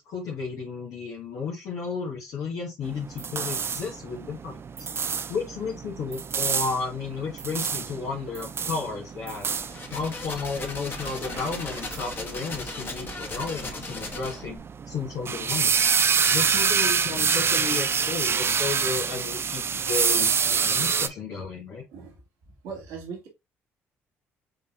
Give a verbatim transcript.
cultivating the emotional resilience needed to coexist with difference. Which makes me to, uh, I mean, which brings me to wonder, of course, that how far emotional development and self-awareness could be prioritized in addressing social dilemmas. This something we can quickly explain the further as we keep the uh, discussion going, right? Well, as we